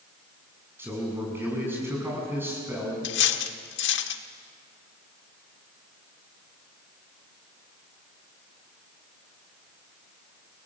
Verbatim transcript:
So Virgilius took off his spell,